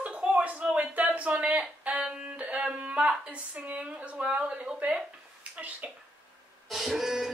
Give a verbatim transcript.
The chorus as well with Debs on it, and um, Matt is singing as well a little bit. Let's just get